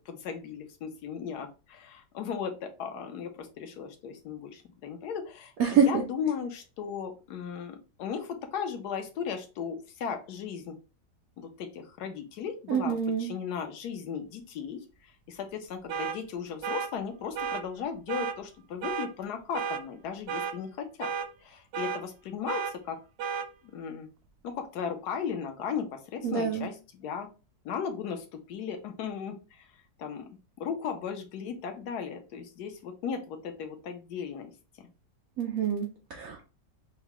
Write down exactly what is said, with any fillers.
подсобили, в смысле меня. Вот, а, я просто решила, что я с ним больше никуда не поеду. Я думаю, что м, у них вот такая же была история, что вся жизнь вот этих родителей была Мгм. подчинена жизни детей. И, соответственно, когда дети уже взрослые, они просто продолжают делать то, что привыкли по накатанной, даже если не хотят. И это воспринимается как, м, ну, как твоя рука или нога, непосредственная Да. часть тебя. На ногу наступили, там, руку обожгли и так далее. То есть здесь вот нет вот этой вот отдельности. Мгм.